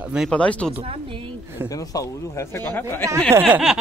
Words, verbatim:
Vem pra nós tudo. Amém. Tendo saúde, o resto é corre atrás.